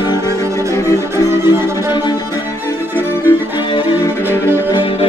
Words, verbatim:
(no speech)